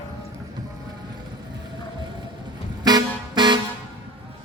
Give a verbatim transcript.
(no speech)